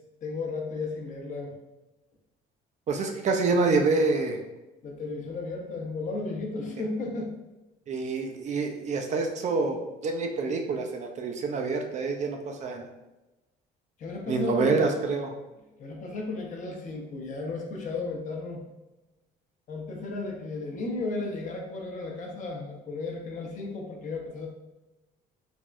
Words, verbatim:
Tengo rato ya sin verla. Pues es que casi ya nadie ve la televisión abierta, nomás los viejitos. y, y, y hasta eso, ya ni hay películas en la televisión abierta, ¿eh? Ya no pasa ni novelas, creo. ¿Qué va a pasar con el Canal cinco? Ya no he escuchado comentarlo. Antes era de que de niño era llegar a correr a la casa a poner el Canal cinco porque iba a pasar